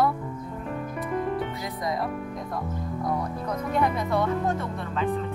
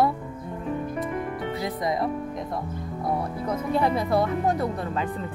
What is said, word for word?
음, 좀 그랬어요. 그래서 어, 이거 소개하면서 한 번 정도는 말씀을